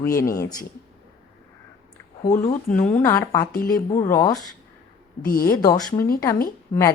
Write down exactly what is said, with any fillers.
ধুয়ে নিয়েছি। হলুদ, নুন আর পাতিলেবুর রস দিয়ে দশ মিনিট আমি